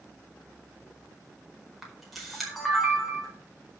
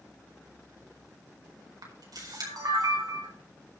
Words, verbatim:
(no speech)